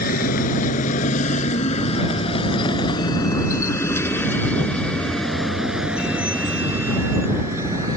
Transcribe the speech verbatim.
(no speech)